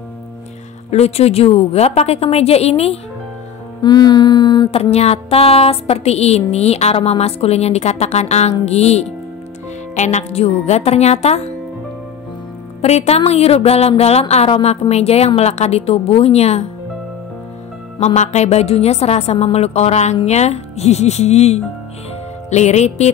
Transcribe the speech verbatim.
Lucu juga pakai kemeja ini. Hmm, ternyata seperti ini aroma maskulin yang dikatakan Anggi. Enak juga ternyata. Prita menghirup dalam-dalam aroma kemeja yang melekat di tubuhnya. Memakai bajunya serasa memeluk orangnya. Hihihi. Lirik